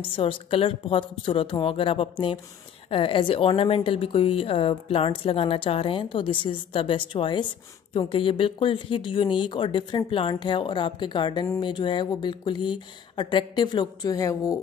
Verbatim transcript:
और कलर बहुत खूबसूरत हों। अगर आप अपने एज ए ऑर्नामेंटल भी कोई प्लांट्स लगाना चाह रहे हैं तो this is the best choice, क्योंकि ये बिल्कुल ही यूनिक और डिफरेंट प्लांट है और आपके गार्डन में जो है वो बिल्कुल ही अट्रैक्टिव लुक जो है वो